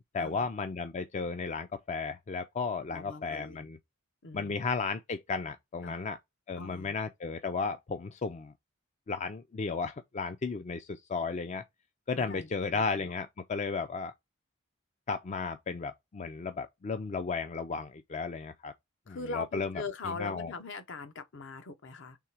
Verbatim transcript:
แต่ว่ามันดันไปเจอในร้านกาแฟแล้วก็ร้านกาแฟระวังเลยมันอืมันมีห้ามร้านติดกันน่ะตรงค่ะนั้นน่ะเอออ๋อมันไม่น่าเจอแต่ว่าผมสุ่มร้านเดียวอะร้านที่อยู่ในสุดซอยอะไรเงี้ยก็ดันไปเจอได้อะไรเงี้ยมันก็เลยแบบว่ากลับมาเป็นแบบเหมือนเราแบบเริ่มระแวงระวังอีกแล้วอะไรเงี้ยครับอืคือเรามเราก็เริ่มแบบไปเจอเขางี่เง่า แล้วมันทำให้อาการกลับมาถูกไหมคะ